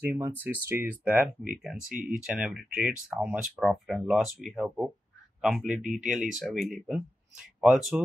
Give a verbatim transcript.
three months history is there. We can see each and every trades, how much profit and loss we have booked. Complete detail is available. Also